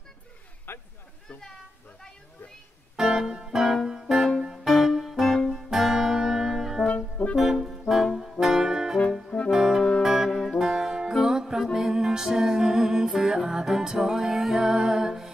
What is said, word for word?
Gott braucht Menschen für Abenteuer.